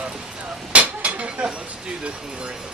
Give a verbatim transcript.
Let's do this when we're in.